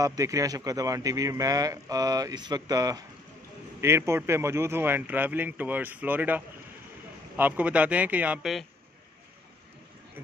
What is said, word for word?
आप देख रहे हैं शफकत अवान टीवी। मैं आ, इस वक्त एयरपोर्ट पे मौजूद हूँ एंड ट्रैवलिंग टुवर्ड्स फ्लोरिडा। आपको बताते हैं कि यहाँ पे